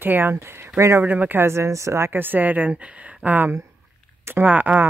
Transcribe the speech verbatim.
town, ran over to my cousin's, like I said, and um, my, uh,